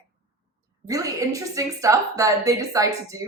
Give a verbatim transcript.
really interesting stuff that they decide to do